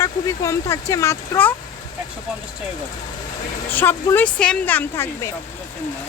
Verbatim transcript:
খুবই কম থাকছে, মাত্র একশো পঞ্চাশ টাকা করে। সবগুলোই সেম দাম থাকবে।